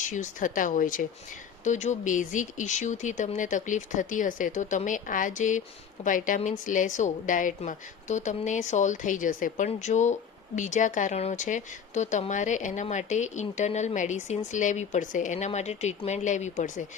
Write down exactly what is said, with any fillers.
Issues થતા હોય છે. તો જો બેઝિક ઇશ્યુથી તમને તકલીફ થતી હશે તો તમે આ જે વાઇટામિન્સ લેશો ડાયટમાં તો તમને સોલ્વ થઈ જશે. પણ જો બીજા કારણો છે તો તમારે એના માટે ઇન્ટરનલ મેડિસિન્સ લેવી પડશે, એના માટે ટ્રીટમેન્ટ લેવી પડશે.